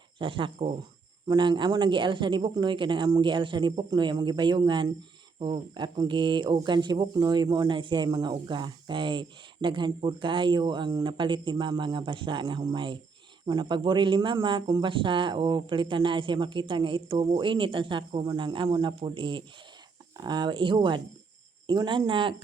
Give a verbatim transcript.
sa sako. Munang amo nang gialsa ni Buknoy kanang among gialsa ni Buknoy among gibayungan o akong giugan si Buknoy mo na siya mga uga kay daghan pud kaayo ang napalit ni mama nga basa nga humay. Mo na pagboril ni mama kung basa o palitan na siya makita nga ito muinit ang sako mo nang amo na pud i uh, ihuwad. Ingon ana